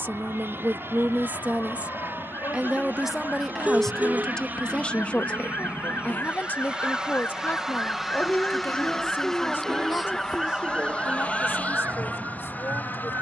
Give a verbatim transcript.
a moment with gloomy stillness, and there will be somebody else coming to take possession shortly. I haven't lived in courts half my life to get me a single letter, and like the city streets swarmed with